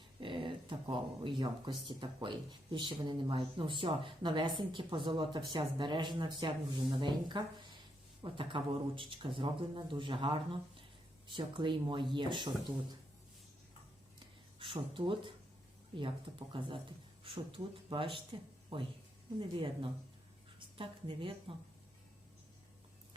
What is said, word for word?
такої йомкості такої. Більше вони не мають. Ну все, новесеньке, позолота вся збережена, вся вже новенька. Отака воручечка зроблена, дуже гарно. Все, клеймо є, що тут. Що тут, як то показати, що тут, бачите, ой, не видно, щось так не видно.